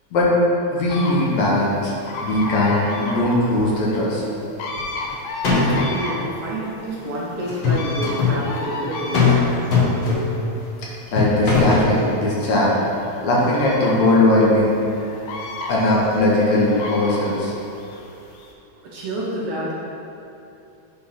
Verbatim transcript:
But we need balance. Be kind, don't lose the trust. Find at least one place where you don't have to overthink everything. Like this cafe, this chat, laughing at the world while being unapologetic ourselves. But here's the trap,